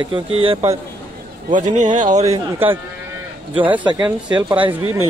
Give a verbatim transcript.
क्योंकि ये वजनी है और इनका जो है सेकंड सेल प्राइस भी